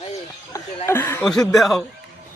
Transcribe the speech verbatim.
ওষুধ দাও।